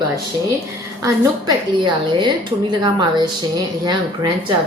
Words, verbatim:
ပါရှင်အ notepad လေးကလည်းထိုနည်း၎င်းမှာပဲရှင်အရန် grand ကြ